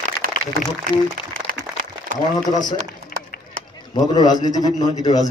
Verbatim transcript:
সত্যি আমার মতো আছে মই কোনো রাজনীতিবিদ নহয় কিন্তু